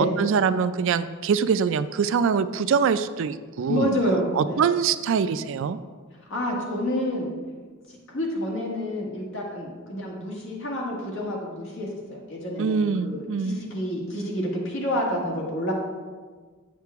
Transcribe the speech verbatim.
어떤 사람은 그냥 계속해서 그냥 그 상황을 부정할 수도 있고 맞아요. 어떤 스타일이세요? 아 저는 지 그전에는 일단 그냥 무시 상황을 부정하고 무시했었어요. 예전에는 음 그 음. 지식이 지식이 이렇게 필요하다는 걸 몰랐